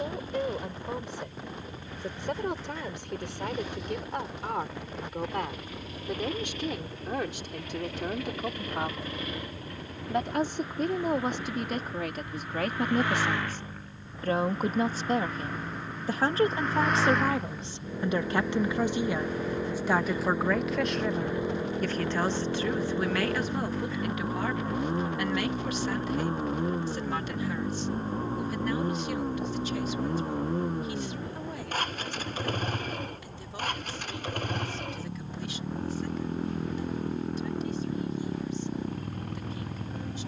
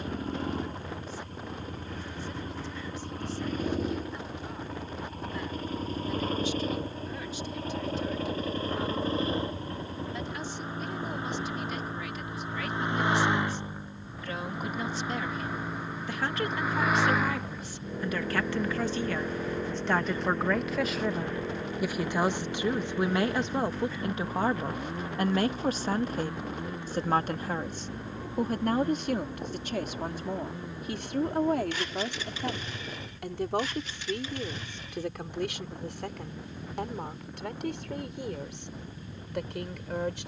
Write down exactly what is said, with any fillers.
Hill and homesick, that several times he decided to give up art and go back. The Danish king urged him to return to Copenhagen. But as the Quirinal was to be decorated with great magnificence, Rome could not spare him. The hundred and five survivors, under Captain Crozier, started for Great Fish River. If he tells the truth, we may as well put into harbor and make for Sandhaven, said Martin Hertz, who had now resumed the chase once more. He threw away the first attempt and devoted three years to the completion of the second, and marked twenty-three years. The king urged